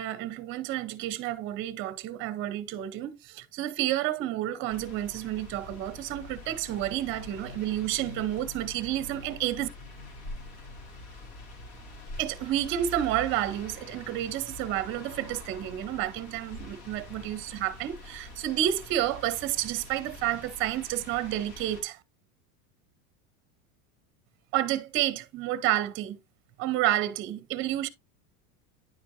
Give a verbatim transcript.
uh, influence on education I've already taught you, I've already told you. So the fear of moral consequences when we talk about. So some critics worry that you know evolution promotes materialism and atheism. It weakens the moral values. It encourages the survival of the fittest thinking. You know, back in time, what, what used to happen. So these fear persist despite the fact that science does not delegate or dictate mortality or morality. Evolution